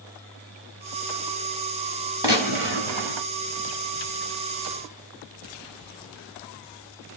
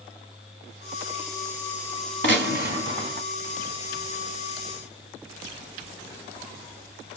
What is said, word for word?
(no speech)